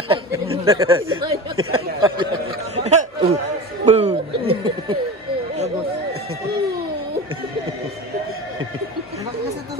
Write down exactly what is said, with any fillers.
Boom. Bagus.